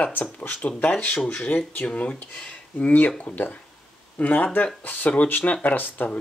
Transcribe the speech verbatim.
что дальше уже тянуть некуда. Надо срочно расставлять.